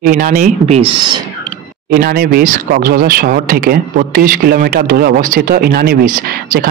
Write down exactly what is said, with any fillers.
Inani beach. Inani beach Cox's Bazar শহর থেকে বত্রিশ কিলোমিটার দূরে অবস্থিত ইনানী বিচ, যেখানে